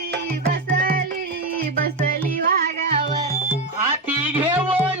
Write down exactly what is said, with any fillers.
बसली बसली वाघावर हाती घेऊन